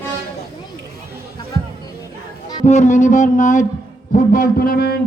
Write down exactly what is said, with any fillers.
minibar night football tournament